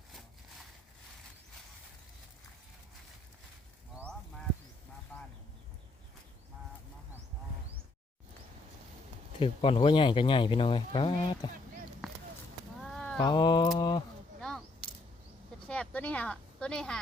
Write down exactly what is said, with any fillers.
อ๋อมาถึงมาบ้านมามาหับเอาถือก่อนหัวใหญ่ก็ใหญ่พี่น้อยป้าต่อป้าแซ่บๆตัวนี้ฮะตัวนี้ฮะ